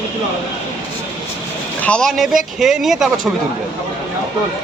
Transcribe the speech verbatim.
খাওয়া নেবে, খেয়ে নিয়ে তারপর ছবি তুলবে।